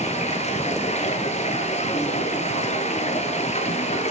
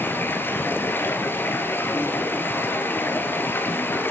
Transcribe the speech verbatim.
(no speech)